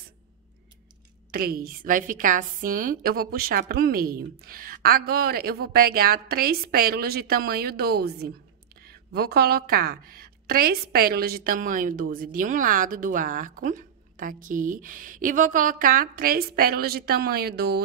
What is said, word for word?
três. Vai ficar assim, eu vou puxar para o meio. Agora, eu vou pegar três pérolas de tamanho doze. Vou colocar três pérolas de tamanho doze de um lado do arco, tá aqui. E vou colocar três pérolas de tamanho doze.